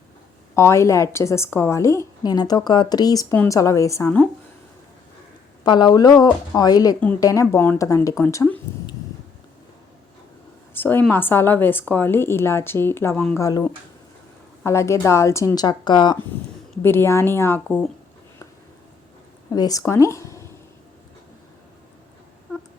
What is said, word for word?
Oil add చేసేసుకోవాలి. నేనైతే ఒక త్రీ స్పూన్స్ అలా వేసాను. పలావ్లో ఆయిల్ ఉంటేనే బాగుంటుందండి కొంచెం. సో ఈ మసాలా వేసుకోవాలి. ఇలాచి, లవంగాలు, అలాగే దాల్చిన చెక్క, బిర్యానీ ఆకు వేసుకొని